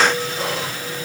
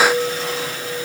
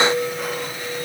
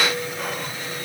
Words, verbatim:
(no speech)